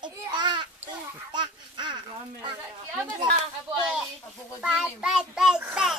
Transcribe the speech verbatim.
Abu Ali. Abu